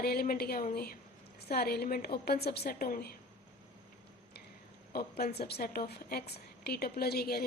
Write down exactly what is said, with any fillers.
सारे एलिमेंट क्या होंगे, सारे एलिमेंट ओपन सबसेट होंगे, open subset of x. T topology क्या